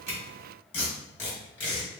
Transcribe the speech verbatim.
(no speech)